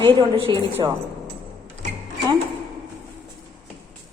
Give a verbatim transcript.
നേരുകൊണ്ട് ക്ഷീണിച്ചോ? ഏ